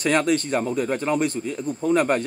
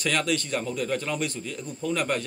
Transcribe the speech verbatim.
ချင်ရသိရှိတာမဟုတ်တဲ့အတွက်ကျွန်တော်မိတ်ဆွေတွေအခုဖုန်းနံပါတ်